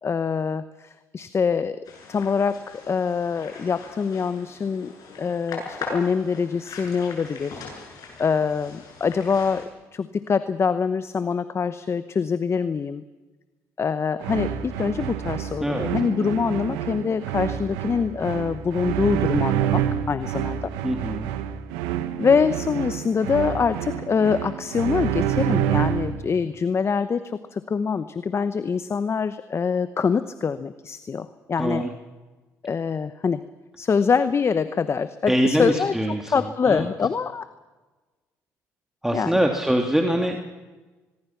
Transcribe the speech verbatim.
Eee, işte, tam olarak, eee, yaptığım yanlışın, eee, işte, önem derecesi ne olabilir? Eee, acaba çok dikkatli davranırsam ona karşı çözebilir miyim? Eee, hani, ilk önce bu tarz soruları. Evet. Hem durumu anlamak hem de karşımdakinin, eee, bulunduğu durumu anlamak aynı zamanda. Hı hı. Ve sonrasında da artık, eee, aksiyona geçerim. Yani, eee, cümlelerde çok takılmam. Çünkü bence insanlar, eee, kanıt görmek istiyor. Yani, Doğru. eee, hani, sözler bir yere kadar. Hani, Eylem sözler istiyor çok insan. tatlı Evet. ama Aslında yani evet, sözlerin, hani